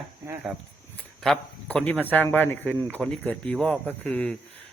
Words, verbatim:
ครับครับคนที่มาสร้างบ้านนี่คือคนที่เกิดปีวอกก็คือ